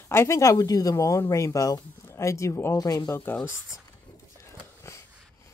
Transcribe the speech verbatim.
I think I would do them all in rainbow. I do all rainbow ghosts.